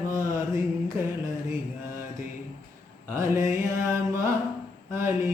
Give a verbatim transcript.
നിങ്ങളറിയാതെ അലയാൻ വാ അലി